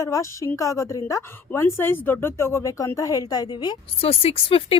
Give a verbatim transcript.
Wash ಶಿಂಕ್ ಆಗೋದ್ರಿಂದ ಒಂದ್ size ದೊಡ್ಡದು ತಗೋಬೇಕು ಅಂತ ಹೇಳ್ತಾ ಇದೀವಿ. So six fifty